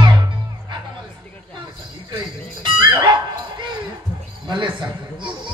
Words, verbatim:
Mallesh